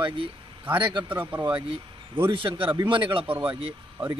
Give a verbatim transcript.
ಪರವಾಗಿ ಕಾರ್ಯಕರ್ತರ ಪರವಾಗಿ ಗೌರಿಶಂಕರ್ ಅಭಿಮಾನಿಗಳ ಪರವಾಗಿ ಅವರಿಗೆ